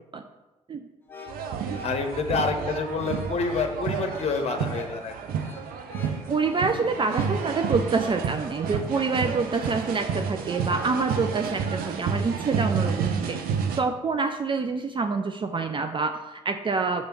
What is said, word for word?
আর এমনিতে আরেকটা যে বললেন পরিবার পরিবার কিভাবে বাধা হয়ে দাঁড়ায়? পরিবার আসলে বাধা হয় তাদের প্রত্যাশার কারণে। যে পরিবারের প্রত্যাশা আসলে একটা থাকে বা আমার প্রত্যাশা একটা থাকে, আমার ইচ্ছেটা অন্যরকম থাকে। তখন আসলে ওই জিনিসের সামঞ্জস্য হয় না বা একটা